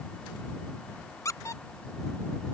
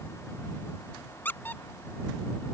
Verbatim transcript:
(no speech)